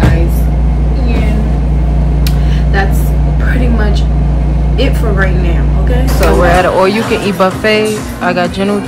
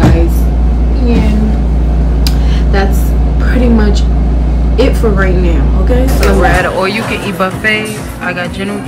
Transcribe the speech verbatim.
guys, and that's pretty much it for right now. Okay, so we're at an all you can eat buffet. I got general